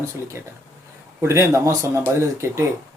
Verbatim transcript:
சொல்லி கேட்டார். உடனே அந்த அம்மா சொன்ன பதில் கேட்டு